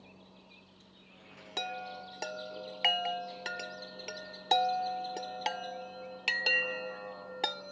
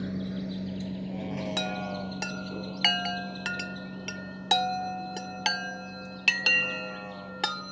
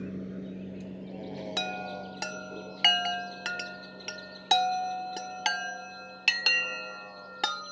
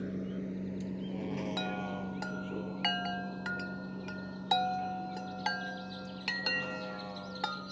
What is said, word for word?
(no speech)